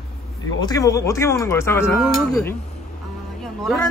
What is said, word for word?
이거 어떻게 먹어? 어떻게 먹는 거예요, 쌀과자? 아, 야, 노란